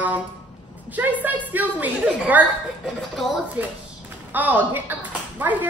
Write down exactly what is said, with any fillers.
Um, Jay, say excuse me. You just burped. It's goldfish. Oh, get right there.